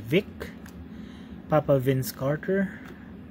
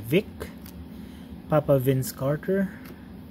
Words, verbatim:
Vic, Papa Vince Carter,